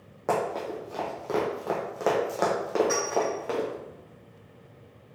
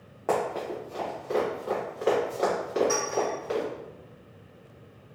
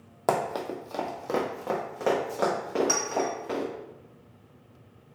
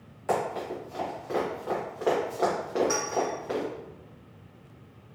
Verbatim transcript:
(no speech)